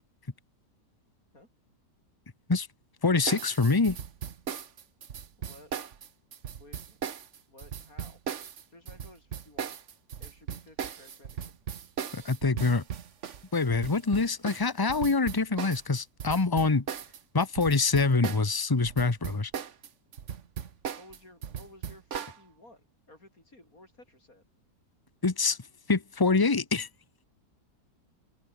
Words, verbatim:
Huh? That's forty-six for me. What? Wait, what? How? There's my total is fifty-one. It should be fifty for I think we're... Wait a minute, what list? Like, how, how are we on a different list? Because I'm on... My forty-seven was Super Smash Brothers. What was your, what was your fifty-one? Or fifty-two? What was Tetris at? It's forty-eight.